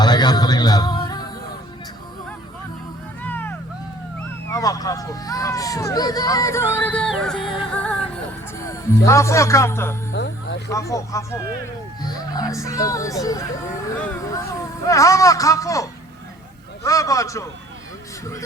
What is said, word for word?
அழகா சொன்னீங்களா? خافوا كابتن خافوا خافوا هما خافوا لا باتشو